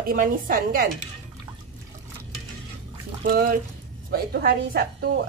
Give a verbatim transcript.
Dia manisan kan. Simple. Sebab itu hari Sabtu